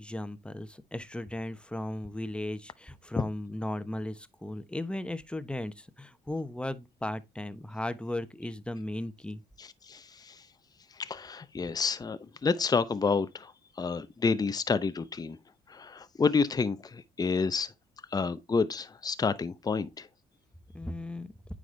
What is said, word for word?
examples: a student from village, from normal school, even students who work part time. Hard work is the main key. Yes, uh, let's talk about uh, daily study routine. What do you think is a good starting point? Mm,